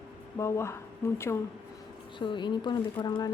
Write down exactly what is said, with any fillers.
bawah muncung. So ini pun lebih kurang lah